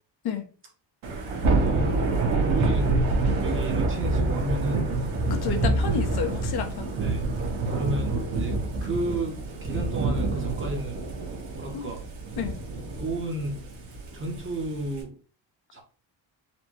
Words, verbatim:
네. 여기 여기를 치시고 하면은 그쵸. 일단 편이 있어요. 확실한 편. 네. 그러면 이제 그 기간 동안은 그 전까지는 뭐랄까 네. 좋은 전투